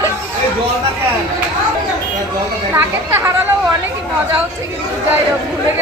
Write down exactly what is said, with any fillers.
রাকেটটা হারালেও অনেকই মজা হচ্ছে, কিন্তু যাই হোক ভুলে